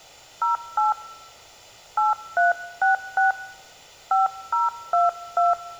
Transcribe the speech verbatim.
(no speech)